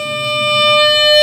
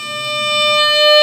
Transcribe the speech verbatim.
(no speech)